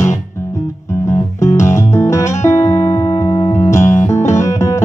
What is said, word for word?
(no speech)